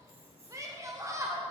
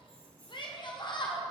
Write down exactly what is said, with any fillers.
(no speech)